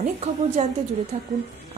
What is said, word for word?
অনেক খবর জানতে জুড়ে থাকুন